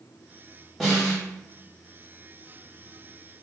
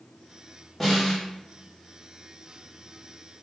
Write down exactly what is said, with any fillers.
(no speech)